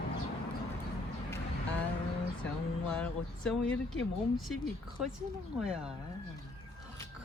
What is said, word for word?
아 정말 어쩜 이렇게 몸집이 커지는 거야.